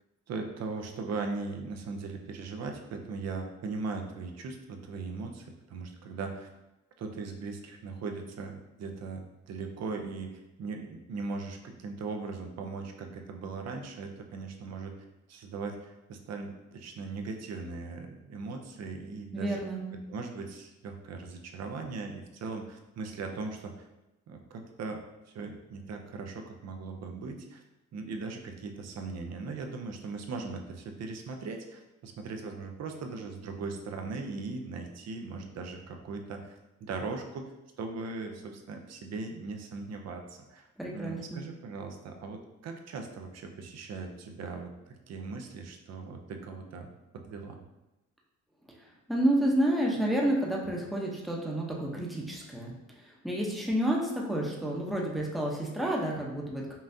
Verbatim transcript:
стоит того, чтобы о ней на самом деле переживать, поэтому я понимаю твои чувства, твои эмоции, потому что когда кто-то из близких находится где-то далеко и не, не можешь каким-то образом помочь, как это было раньше, это, конечно, может создавать достаточно негативные эмоции и даже, Верно. может быть, легкое разочарование и в целом мысли о том, что э, как-то все не так хорошо, как могло бы быть, м, и даже какие-то сомнения. Но я думаю, что мы сможем это все пересмотреть, посмотреть, возможно, просто даже с другой стороны и найти, может, даже какую-то дорожку, чтобы, собственно, в себе не сомневаться. М, Прекрасно. Скажи, пожалуйста, а вот как часто вообще посещают тебя вот такие мысли, что ты кого-то подвела? А, Ну, ты знаешь, наверное, когда происходит что-то, ну, такое критическое. У меня есть еще нюанс такой, что, ну, вроде бы я сказала сестра, да, как будто бы это